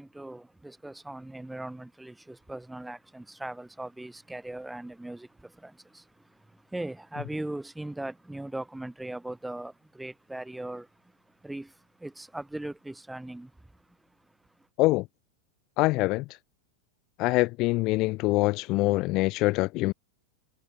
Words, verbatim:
To discuss on environmental issues, personal actions, travels, hobbies, career, and music preferences. Hey, have you seen that new documentary about the Great Barrier Reef? It's absolutely stunning. Oh, I haven't. I have been meaning to watch more nature documentaries.